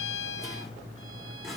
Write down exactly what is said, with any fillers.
(no speech)